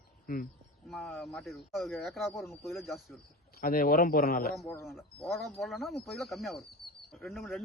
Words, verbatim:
மாட்டிடும். ஏக்கராவுக்கு ஒரு முப்பது கிலோ ஜாஸ்தி வரும். அது உரம் போடுறதுனால உரம் போடுறதுனால உரம் போடலன்னா முப்பது கிலோ கம்மியாக வரும். ரெண்டு ரெண்டு